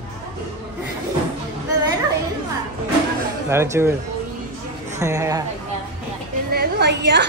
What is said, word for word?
Bebé lo mismo. Dale, chulo. El dedo yo.